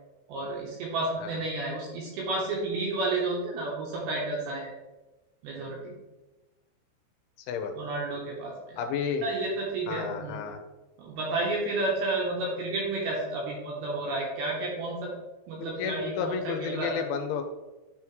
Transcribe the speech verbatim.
और इसके पास उतने नहीं आए। उस इसके पास सिर्फ़ लीड वाले जो होते हैं ना, वो सब टाइटल्स आए हैं, मेजॉरिटी। सही बात है। रोनाल्डो के पास में। अभी हाँ, ये तो ठीक है। हाँ, हुँ। हाँ। बताइए फिर अच्छा मतलब क्रिकेट में क्या स अभी मतलब हो रहा है? क्या-क्या कौन-सा मतलब क्रिकेट खिलाड़ी तो कौन-सा अभी जो खेल गिल रहा है? गए बंद हो